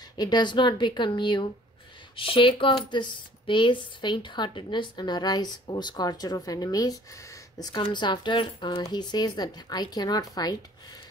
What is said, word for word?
It does not become you. Shake off this base faint-heartedness and arise, O scorcher of enemies. This comes after uh, he says that I cannot fight.